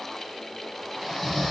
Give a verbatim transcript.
(no speech)